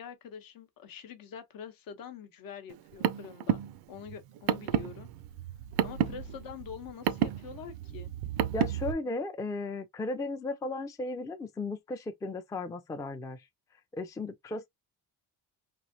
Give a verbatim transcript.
arkadaşım aşırı güzel pırasadan mücver yapıyor fırında. Onu, onu biliyorum. Ama pırasadan dolma nasıl yapıyorlar ki? Ya şöyle, e, Karadeniz'de falan şey bilir misin? Muska şeklinde sarma sararlar. E, şimdi pırasa